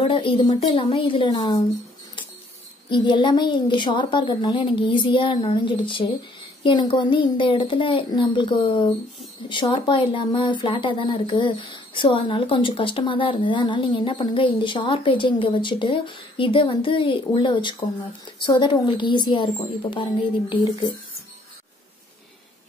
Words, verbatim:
இது மட்டும் இல்லாமல் இதில் நான் இது எல்லாமே இங்கே ஷார்ப்பாக இருக்கிறதுனால எனக்கு ஈஸியாக நுழைஞ்சிடுச்சு. எனக்கு வந்து இந்த இடத்துல நம்மளுக்கு ஷார்ப்பாக இல்லாமல் ஃப்ளாட்டாக தானே இருக்குது. ஸோ அதனால கொஞ்சம் கஷ்டமாக தான் இருந்தது. அதனால் நீங்கள் என்ன பண்ணுங்கள், இந்த ஷார்ப் பேஜை இங்கே வச்சுட்டு இதை வந்து உள்ளே வச்சுக்கோங்க. ஸோ தட் உங்களுக்கு ஈஸியாக இருக்கும். இப்போ பாருங்கள், இது இப்படி இருக்குது.